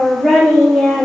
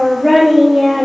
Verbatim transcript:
running out